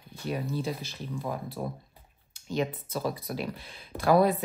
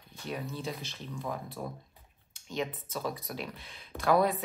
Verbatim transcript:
hier niedergeschrieben worden. So, jetzt zurück zu dem. Traue